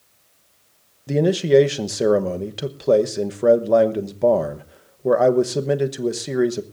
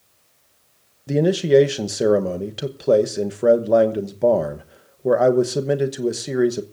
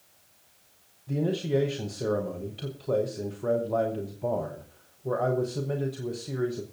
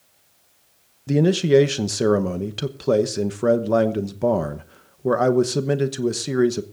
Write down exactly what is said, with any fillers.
The initiation ceremony took place in Fred Langdon's barn, where I was submitted to a series of